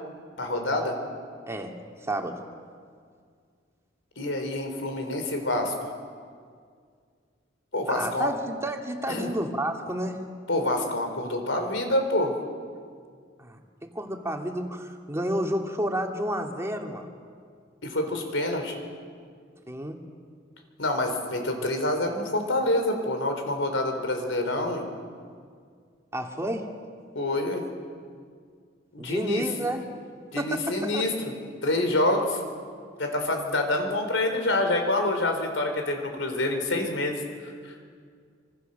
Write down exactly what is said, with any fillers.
A rodada? É, sábado. E aí em Fluminense e Vasco? Pô, Ah, tá, Vascão. tá, tá, tadinho do Vasco, né? Pô, Vascão acordou pra vida, pô. Quem acordou pra vida ganhou o jogo chorado de um a zero, mano. E foi pros pênaltis. Sim. Não, mas meteu três a zero no Fortaleza, pô, na última rodada do Brasileirão. Ah, foi? Foi. Diniz, Diniz. né? Diniz sinistro. Três jogos. Já tá, faz- tá dando bom pra ele já. Já igualou já as vitórias que ele teve no Cruzeiro em seis meses.